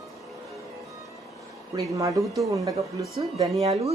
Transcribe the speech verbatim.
ఇప్పుడు ఇది మరుగుతూ ఉండగా పులుసు ధనియాలు